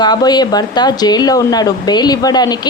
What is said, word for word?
కాబోయే భర్త జైల్లో ఉన్నాడు. బెయిల్ ఇవ్వడానికి